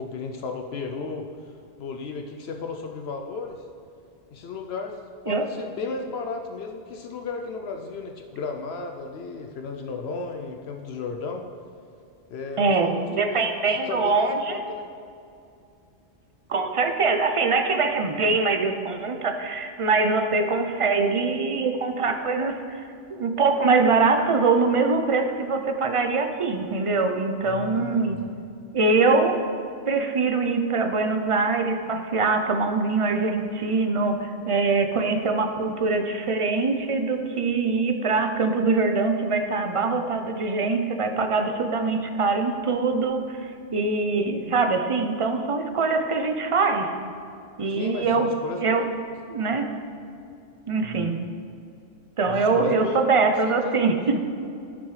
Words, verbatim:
O cliente falou Peru, Bolívia, aqui que você falou sobre valores, esses lugares podem ser bem mais baratos mesmo que esses lugares aqui no Brasil, né? Tipo Gramado ali, Fernando de Noronha, Campo do Jordão. É, Sim, dependendo onde, com certeza. Assim, não é que vai ser bem mais em conta, mas você consegue encontrar coisas um pouco mais baratas ou no mesmo preço que você pagaria aqui, entendeu? Então, eu prefiro ir para Buenos Aires, passear, tomar um vinho argentino, é, conhecer uma cultura diferente do que ir para Campos do Jordão, que vai estar abarrotado de gente, você vai pagar absurdamente caro em tudo, e sabe assim? Então são escolhas que a gente faz. E Sim, eu, eu, né? Enfim. Então eu, eu sou dessas assim.